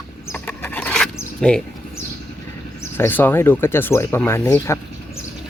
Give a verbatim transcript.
นี่ใส่ซองให้ดูก็จะสวยประมาณนี้ครับ